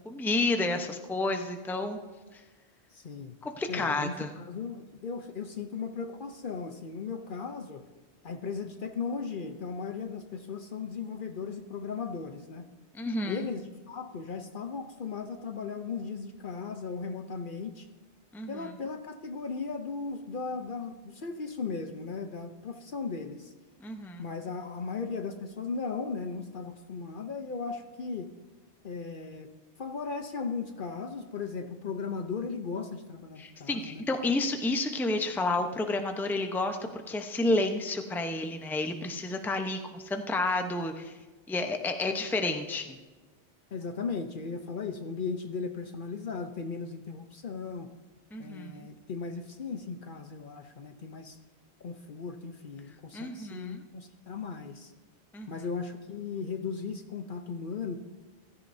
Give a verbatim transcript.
comida e essas coisas, então Sim. complicado. Sim, eu, eu sinto uma preocupação, assim, no meu caso, a empresa é de tecnologia, então a maioria das pessoas são desenvolvedores e programadores, né? Uhum. Eles, de fato, já estavam acostumados a trabalhar alguns dias de casa ou remotamente, uhum. pela, pela categoria do, da, da, do serviço mesmo, né? Da profissão deles. Uhum. Mas a, a maioria das pessoas não, né? Não estava acostumada, e eu acho que é, favorece em alguns casos. Por exemplo, o programador, ele gosta de trabalhar em casa. Sim, então isso, isso que eu ia te falar, o programador, ele gosta porque é silêncio para ele, né? Ele precisa estar ali concentrado, e é, é, é diferente. Exatamente, eu ia falar isso, o ambiente dele é personalizado, tem menos interrupção, uhum. é, tem mais eficiência em casa, eu acho, né? Tem mais conforto, enfim, consegue uhum. se concentrar mais. Uhum. Mas eu acho que reduzir esse contato humano